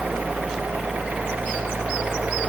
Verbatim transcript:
(no speech)